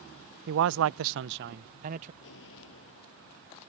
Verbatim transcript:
He was like the sunshine, penetrating.